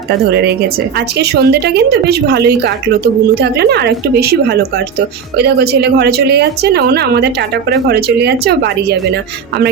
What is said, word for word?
টা ধরে রেখেছে। আজকে সন্ধ্যেটা কিন্তু বেশ ভালোই কাটলো, তো বুনু থাকলে না আর একটু বেশি ভালো কাটতো। ওই দেখো ছেলে ঘরে চলে যাচ্ছে না, ও না আমাদের টাটা করে ঘরে চলে যাচ্ছে, ও বাড়ি যাবে না। আমরা